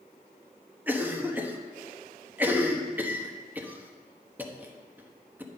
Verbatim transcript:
(no speech)